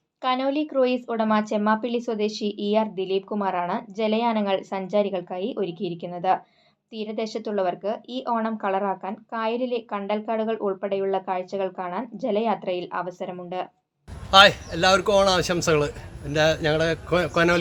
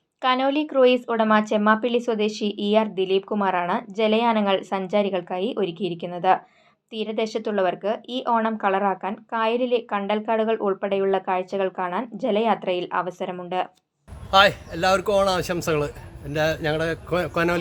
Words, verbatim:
Conolly cruise ഉടമ ചെമ്മാപ്പിള്ളി സ്വദേശി E R Dileep കുമാറാണ് ജലയാനങ്ങൾ സഞ്ചാരികൾക്കായി ഒരുക്കിയിരിക്കുന്നത്. തീരദേശത്തുള്ളവർക്ക് ഈ ഓണം കളറാക്കാൻ കായലിലെ കണ്ടൽക്കാടുകൾ ഉൾപ്പെടെയുള്ള കാഴ്ചകൾ കാണാൻ ജലയാത്രയിൽ അവസരമുണ്ട്. ഹായ്, എല്ലാവർക്കും ഓണാശംസകൾ. എൻ്റെ ഞങ്ങളുടെ